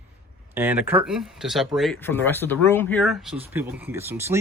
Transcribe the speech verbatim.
and a curtain to separate from the rest of the room here so people can get some sleep.